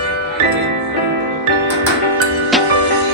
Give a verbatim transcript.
(no speech)